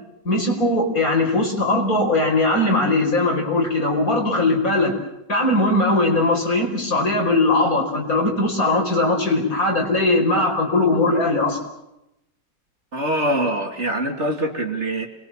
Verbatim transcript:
مسكه يعني في وسط ارضه يعني يعلم عليه زي ما بنقول كده. وبرضه خلي بالك في عامل مهم قوي ان المصريين في السعوديه بالعبط، فانت لو جيت تبص على ماتش زي ماتش الاتحاد هتلاقي الملعب كان كله جمهور الاهلي اصلا. اه يعني انت قصدك ان